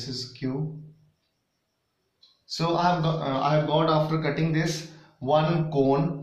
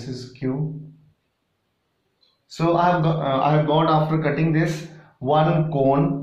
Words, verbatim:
this is Q. So I have got, uh, I have got after cutting this one cone